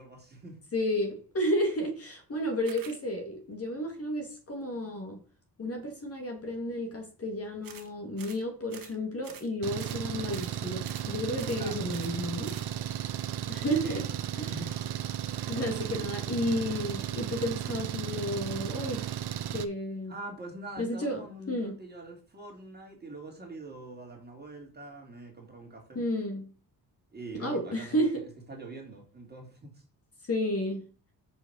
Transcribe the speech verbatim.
algo así. Sí. Bueno, pero yo qué sé, yo me imagino que es como una persona que aprende el castellano mío, por ejemplo, y luego se va a Andalucía. Yo creo que tiene que ser lo mismo, ¿no? Así que nada, ¿y, y tú qué estabas haciendo hoy? Que... Ah, pues nada, ¿Lo has estaba hecho? jugando un Hmm, ratillo al Fortnite y luego he salido a dar una vuelta, me he comprado un café hmm. y me he Ah, vuelto a casa porque es que está lloviendo. Entonces, sí.